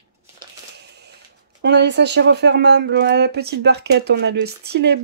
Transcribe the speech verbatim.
On a les sachets refermables, on a la petite barquette, on a le stylet